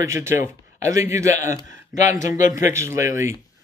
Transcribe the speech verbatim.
Picture too. I think you've uh, gotten some good pictures lately.